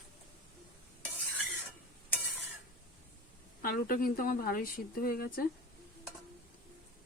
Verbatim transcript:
আলুটা কিন্তু আমার ভালোই সিদ্ধ হয়ে গেছে।